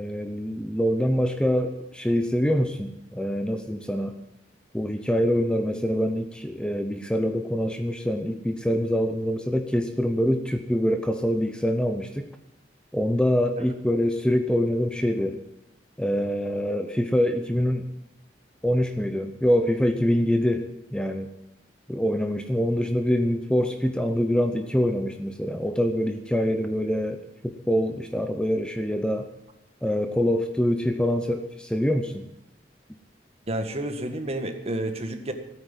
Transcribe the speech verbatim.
LoL'den başka şeyi seviyor musun? Ee, nasıl diyeyim sana? Bu hikayeli oyunlar mesela ben ilk e, bilgisayarlarda konuşmuşken ilk bilgisayarımızı aldığımızda mesela Casper'ın böyle tüplü böyle kasalı bilgisayarını almıştık. Onda ilk böyle sürekli oynadığım şeydi. Ee, FIFA iki bin on üç müydü? Yok, FIFA iki bin yedi yani oynamıştım. Onun dışında bir de Need for Speed Underground iki oynamıştım mesela. O tarz böyle hikayeli böyle futbol, işte araba yarışı ya da e, Call of Duty falan se- seviyor musun? Yani şöyle söyleyeyim benim e, çocukken